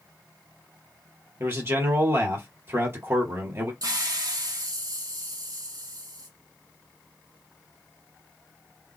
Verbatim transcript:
There was a general laugh throughout the courtroom, and we...